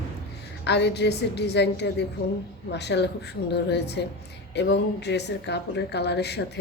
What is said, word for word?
আর এই ড্রেসের ডিজাইনটা দেখুন, মাশাআল্লাহ খুব সুন্দর হয়েছে এবং ড্রেসের কাপড়ের কালারের সাথে